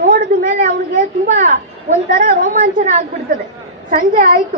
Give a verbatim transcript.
ನೋಡಿದ ಮೇಲೆ ಅವನಿಗೆ ತುಂಬಾ ಒಂಥರ ರೋಮಾಂಚನ ಆಗ್ಬಿಡ್ತದೆ. ಸಂಜೆ ಆಯ್ತು,